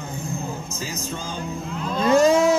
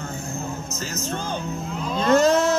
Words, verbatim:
Stay strong. Yeah.